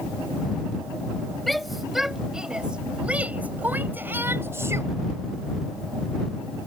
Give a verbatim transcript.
Mister Penis, please point and shoot.